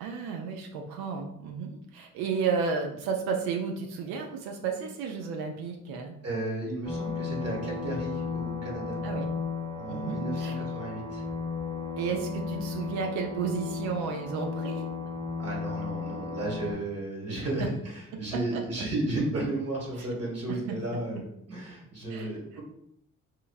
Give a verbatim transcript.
Ah oui, je comprends. Mmh mh et heu, ça se passait où? Tu te souviens où ça se passait ces jeux olympiques? Heu, il me semble que c'était à Calgary, au Canada, Ah oui. en Mmh mille mh. neuf cent quatre-vingt-huit. Et est-ce que tu te souviens quelle position ils ont pris? Ah non, non, non, là je je j'ai j'ai j'ai une bonne mémoire sur certaines choses, mais là, heu, je